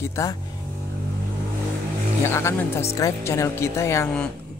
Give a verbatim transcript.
kita yang akan mensubscribe channel kita yang